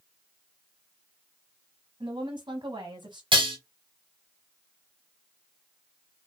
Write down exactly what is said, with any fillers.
And the woman slunk away as if...